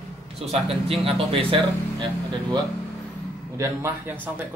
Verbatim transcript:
susah kencing atau beser ya, ada dua. Kemudian mah yang sampai